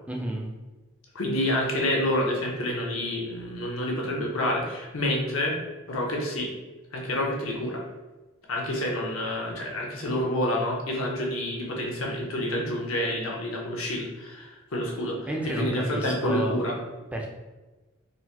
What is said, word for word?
Mh-mh. Quindi anche le loro ad esempio lei non li mhmm, non non li potrebbe curare, mentre Rocket sì, anche Rocket li cura. Anche se non cioè anche se loro volano, il raggio di di potenziamento li raggiunge e gli dà gli dà uno shield, quello scudo, e Mentre non quindi nel frattempo lui capisco cura. per